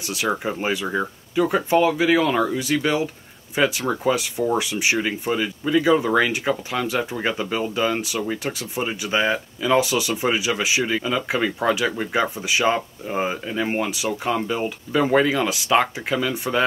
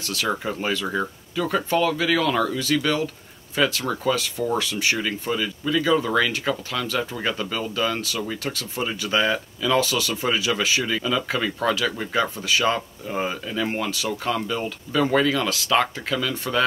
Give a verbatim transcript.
It's the Cerakote Laser here. Do a quick follow-up video on our Uzi build. We've had some requests for some shooting footage. We did go to the range a couple times after we got the build done, so we took some footage of that, and also some footage of us shooting an upcoming project we've got for the shop, uh, an M one SOCOM build. Been waiting on a stock to come in for that.